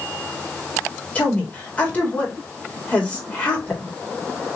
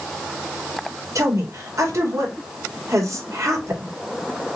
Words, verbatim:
Tell me, after what has happened,